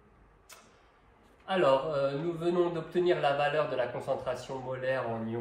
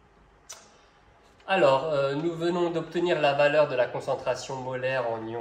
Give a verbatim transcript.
Alors, euh, nous venons d'obtenir la valeur de la concentration molaire en ion